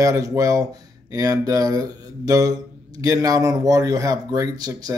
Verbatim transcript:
that as well. And uh, the getting out on the water, you'll have great success.